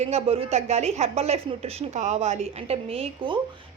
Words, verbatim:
ముఖ్యంగా బరువు తగ్గాలి, హెర్బల్ లైఫ్ న్యూట్రిషన్ కావాలి అంటే మీకు